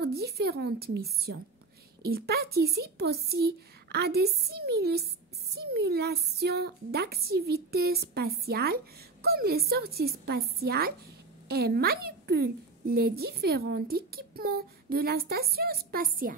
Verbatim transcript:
différentes missions. Il participe aussi à des simula- simulations d'activités spatiales comme les sorties spatiales et manipule les différents équipements de la station spatiale.